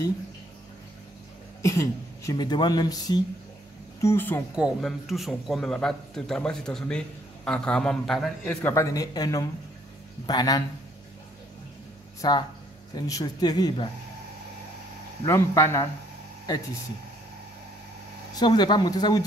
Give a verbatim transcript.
Je me demande même si tout son corps, même tout son corps ne va pas totalement se transformer en carrément banane. Est-ce qu'il ne va pas donner un homme banane? Ça, c'est une chose terrible. L'homme banane est ici. Si on ne vous a pas montré ça, vous